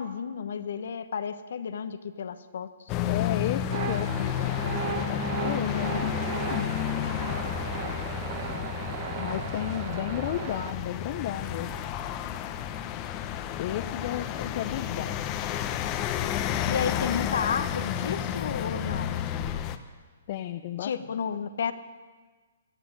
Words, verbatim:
menorzinho, mas ele é, parece que é grande aqui pelas fotos. É esse que eu tenho bem grandão, bem grandão mesmo. Esse que é bizarro. E aí tem muita árvore? Tem, tem bastante. Tipo, no, no perto